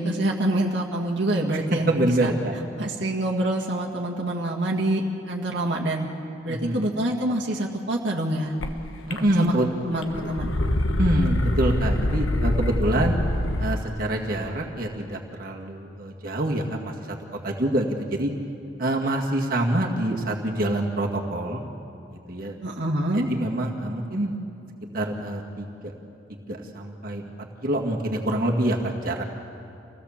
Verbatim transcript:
Kesehatan mental kamu juga ya berarti ya, bisa Bener. masih ngobrol sama teman-teman lama di kantor lama dan berarti Mhm. kebetulan itu masih satu kota dong ya? Mhm, Sama kebet sama teman-teman? mhm, betul Kak. Jadi, eee, kebetulan, eee, secara jarak ya tidak terlalu, eee, jauh ya Kak, masih satu kota juga gitu. Jadi, eee, masih sama di satu jalan protokol gitu ya. Heeh. Jadi memang, eee, mungkin sekitar, eee, tiga tiga sampai empat kilo mungkin ya, kurang lebih ya Kak jarak.